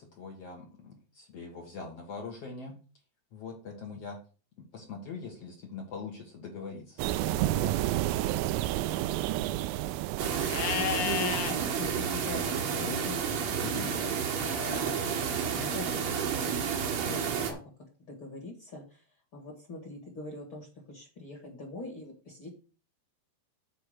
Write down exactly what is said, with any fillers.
твой я себе его взял на вооружение. Вот, поэтому я посмотрю, если действительно получится договориться. Как-то договориться. А вот смотри, ты говорил о том, что хочешь приехать домой и вот посидеть